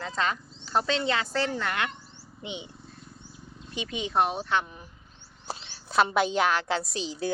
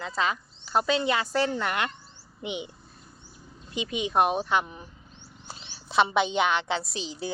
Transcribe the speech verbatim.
นะจ๊ะเขาเป็นยาเส้นนะนี่พี่ๆเขาทำทำใบยากันสี่เดือน